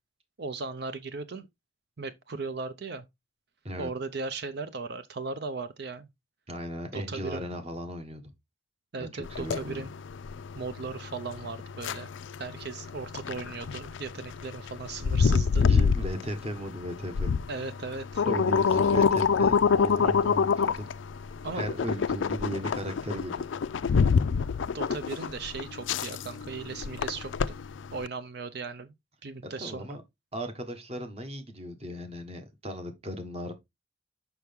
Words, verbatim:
O zamanlar giriyordun. Map kuruyorlardı ya. Evet. Orada diğer şeyler de var. Haritalar da vardı yani. Aynen. Dota Angel birin. Arena falan oynuyordum. Ben Evet, çok evet, Dota seviyordum. birin modları falan vardı böyle. Herkes ortada oynuyordu. Yeteneklerin falan sınırsızdı. V T P modu V T P. Evet, evet. Oynuyorsun V T P. Ama Her öldüğünde bir yeni karakter geliyor. Dota birin de şeyi çoktu ya kanka. Hilesi milesi çoktu. Oynanmıyordu yani bir Ya müddet tamam sonra. ama arkadaşlarınla iyi gidiyordu yani hani tanıdıklarınla